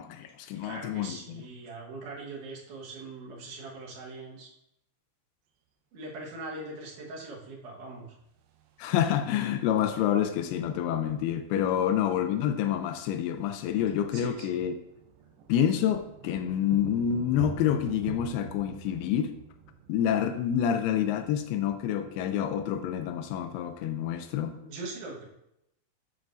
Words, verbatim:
Ok, es que no me tengo ni idea. Si algún rarillo de estos se obsesiona con los aliens, le parece un alien de tres tetas y lo flipa, vamos. Lo más probable es que sí, no te voy a mentir. Pero no, volviendo al tema más serio, más serio, yo creo Sí, sí. que pienso que no creo que lleguemos a coincidir. La, la realidad es que no creo que haya otro planeta más avanzado que el nuestro. Yo sí lo creo.